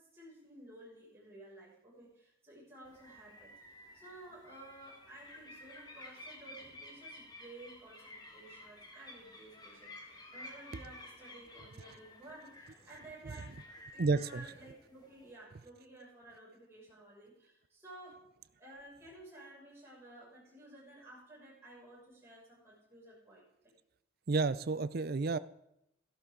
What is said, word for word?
still feel lonely in real life. Okay, so it also happens. So uh, I think so. The constant notifications break concentrations and reduce patience. Whenever we are studying or we are doing work, and then uh, we That's are right. like looking, yeah, looking at for a notification only. So uh, can you share me some uh, conclusion? Then after that, I want to share some conclusion point. Like, Yeah. So okay. uh, Yeah.